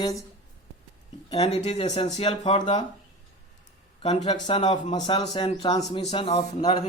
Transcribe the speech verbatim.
and it is essential for the contraction of muscles and transmission of nerve